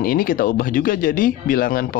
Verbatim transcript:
Ini kita ubah juga jadi bilangan